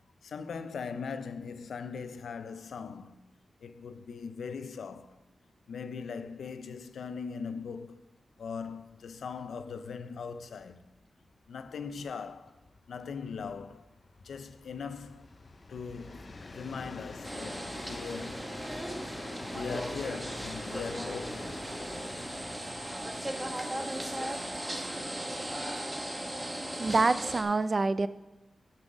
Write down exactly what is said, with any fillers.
Sometimes I imagine if Sundays had a sound, it would be very soft, maybe like pages turning in a book or the sound of the wind outside. Nothing sharp, nothing loud, just enough to remind us that we are, we are here and we are okay. That sounds ideal.